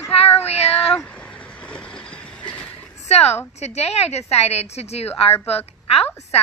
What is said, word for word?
Power wheel. So today I decided to do our book outside.